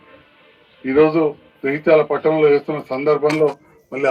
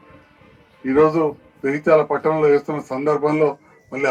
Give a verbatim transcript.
ఈరోజు జగిత్యాల పట్టణంలో చేస్తున్న సందర్భంలో